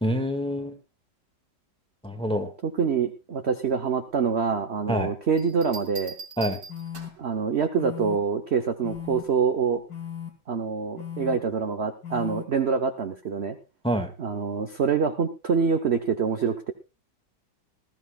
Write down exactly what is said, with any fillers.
うーん、なるほど。特に私がハマったのが、あの、はい。刑事ドラマで、はい。あの、ヤクザと警察の抗争を、あの、描いたドラマが、あの、連ドラがあったんですけどね。はい。あの、それがほんとによくできてて面白くて。